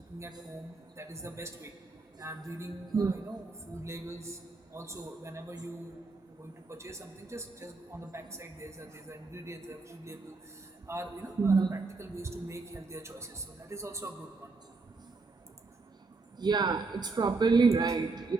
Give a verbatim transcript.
cooking at home, that is the best way. And reading, uh, you know, food labels. Also, whenever you are going to purchase something, just just on the back side there's a there's an ingredients, a food label, are you know are a practical ways to make healthier choices. So that is also a good one. Yeah, it's properly right.